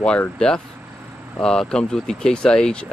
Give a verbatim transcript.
Wire deaf. Uh, comes with the Case I H